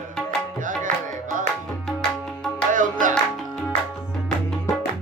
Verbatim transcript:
क्या कह रहे हैं?